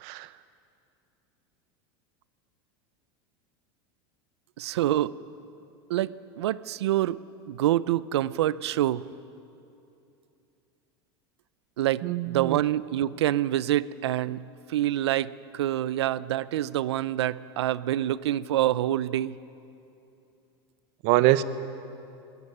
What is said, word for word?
So, like, what's your go to comfort show? Like, the Mm, one you can visit and feel like, uh, yeah, that is the one that I have been looking for a whole day. honest,